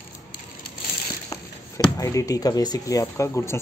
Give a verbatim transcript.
फिर I D T का basically आपका गुड्स